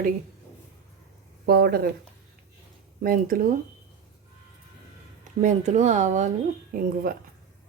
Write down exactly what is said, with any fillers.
powder, మెంతులు మెంతులు ఆవాలు ఇంగువ